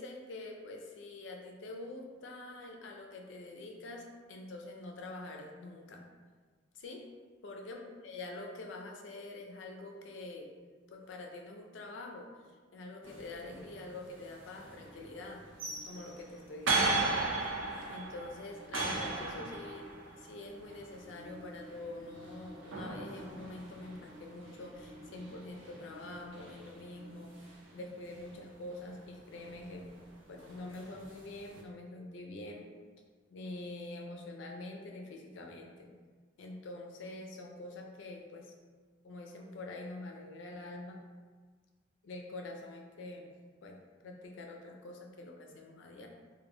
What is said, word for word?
Dicen que pues si a ti te gusta a lo que te dedicas, entonces no trabajarás nunca. ¿Sí? ¿Por qué? Porque ya lo que vas a hacer es algo que pues para ti no es un trabajo, es algo que te da alegría, algo que te da paz, tranquilidad, como lo que te estoy diciendo. Entonces, eso sí, sí es muy necesario para todos, ¿no? Una vez en un momento me enfrasqué mucho siempre en tu trabajo, en lo mismo, descuidé muchas cosas y créeme que pues, no me fue muy bien, no me sentí bien, ni emocionalmente ni físicamente. Entonces, son cosas que, pues, como dicen por ahí, nos alegra el alma, del corazón, este, pues, practicar otras cosas que lo que hacemos a diario.